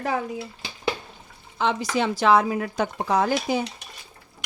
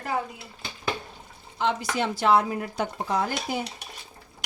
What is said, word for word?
डाल दिए। अब इसे हम चार मिनट तक पका लेते हैं।